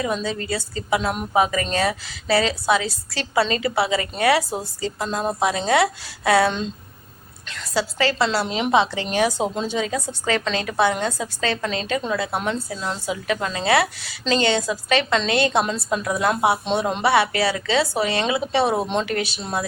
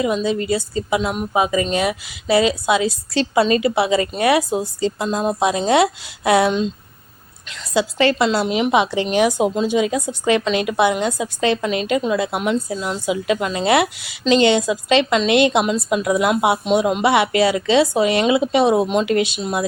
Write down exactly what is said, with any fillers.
வந்து video skip பண்ணாமல் பார்க்குறீங்க, நிறைய சாரி ஸ்கிப் பண்ணிவிட்டு பார்க்குறீங்க. ஸோ ஸ்கிப் பண்ணாமல் பாருங்கள். சப்ஸ்கிரைப் பண்ணாமையும் பார்க்குறீங்க. ஸோ முடிஞ்ச வரைக்கும் சப்ஸ்கிரைப் பண்ணிவிட்டு பாருங்கள். சப்ஸ்கிரைப் பண்ணிவிட்டு உங்களோட கமெண்ட்ஸ் என்னன்னு சொல்லிட்டு பண்ணுங்கள். நீங்கள் சப்ஸ்கிரைப் பண்ணி கமெண்ட்ஸ் பண்ணுறதெல்லாம் பார்க்கும்போது ரொம்ப ஹாப்பியாக இருக்குது. ஸோ எங்களுக்குமே ஒரு மோட்டிவேஷன் மாதிரி